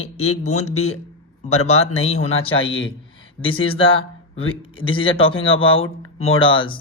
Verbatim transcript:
एक बूंद भी बर्बाद नहीं होना चाहिए। This is the this is a talking about modals.